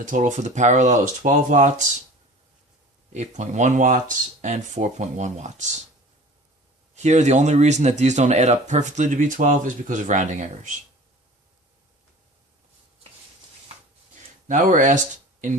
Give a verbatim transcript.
The total for the parallel is twelve watts, eight point one watts, and four point one watts. Here, the only reason that these don't add up perfectly to be twelve is because of rounding errors. Now we're asked, in